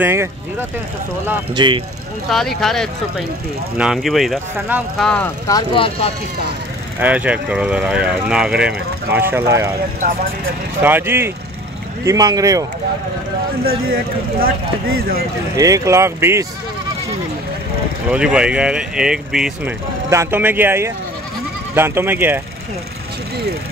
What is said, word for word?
देंगे जीरो तीन सौ सोलह जी उनतालीस अठारह एक सौ पैंतीस। नाम की भाई था सनम खान कार्गो ऑल पाकिस्तान। ऐ चेक करो जरा यार नागरे में माशाल्लाह यार। साजी की मांग रहे हो? एक लाख बीस। लो जी भाई कह रहे एक बीस में। दांतों में क्या है ये? दांतों में क्या है?